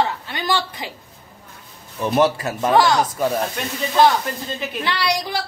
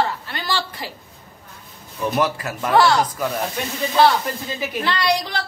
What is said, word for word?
আমি মদ খাই ও মদ খান বারবার শেষ করা আর পেন্সিলটা পেন্সিলটা কে না এগুলো